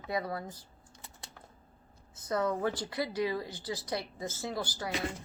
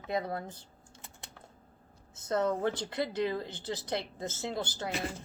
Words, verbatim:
the other ones. So what you could do is just take the single strand